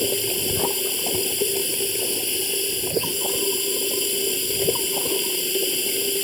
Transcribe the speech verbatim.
(no speech)